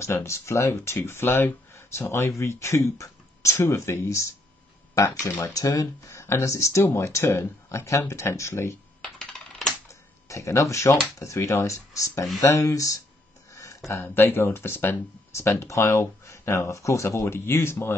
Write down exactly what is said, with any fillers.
known as flow, two flow. So I recoup two of these back during my turn, and as it's still my turn, I can potentially take another shot for three dice, spend those, uh, they go into the spend, spent pile. Now, of course, I've already used my